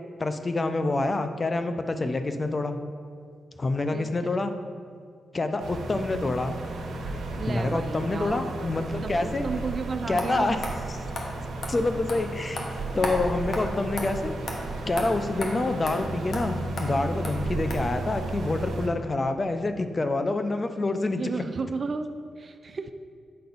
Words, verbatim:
Trustee काम है वो आया, कह रहा है हमें पता चल गया किसने तोड़ा। हमने कहा किसने तोड़ा, कहता उत्तम ने तोड़ा। मैंने कहा उत्तम ने तोड़ा मतलब कैसे, कहता सुनो तो सही। तो हमने कहा उत्तम ने कैसे, कह रहा उस दिन ना वो दारू पी के ना गार्ड को धमकी दे के आया था कि वाटर कूलर खराब है ऐसे ठीक करवा दो वरना मैं फ्लोर से नीचे